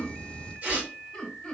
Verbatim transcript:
(no speech)